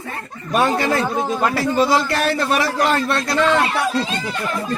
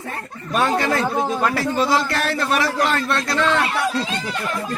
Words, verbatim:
Bang ka na, pating botol ka, nabarat ko lang, bang ka na.